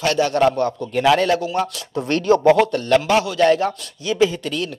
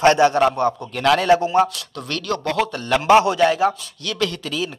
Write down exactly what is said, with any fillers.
फ़ायदा अगर आपको गिनाने लगूंगा तो वीडियो बहुत लंबा हो जाएगा। ये बेहतरीन